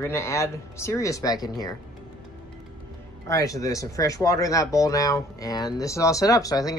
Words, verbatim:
We're gonna add Sirius back in here. All right, so there's some fresh water in that bowl now, and this is all set up, so I think